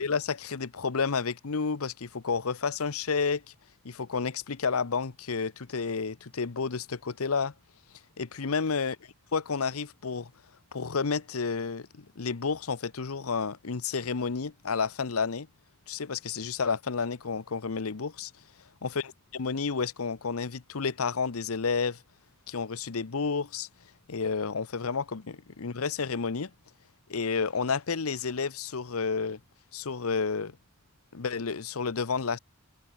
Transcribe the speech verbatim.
Et là, ça crée des problèmes avec nous parce qu'il faut qu'on refasse un chèque, il faut qu'on explique à la banque que tout est, tout est beau de ce côté-là. Et puis même euh, une fois qu'on arrive pour, pour remettre euh, les bourses, on fait toujours un- une cérémonie à la fin de l'année. Tu sais, parce que c'est juste à la fin de l'année qu'on qu'on remet les bourses. On fait une cérémonie où est-ce qu'on qu'on invite tous les parents des élèves qui ont reçu des bourses. Et euh, on fait vraiment comme une vraie cérémonie. Et euh, on appelle les élèves sur, euh, sur, euh, ben, le, sur le devant de la...